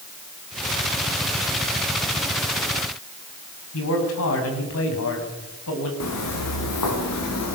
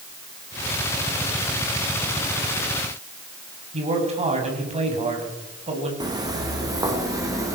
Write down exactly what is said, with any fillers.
He worked hard and he played hard, but when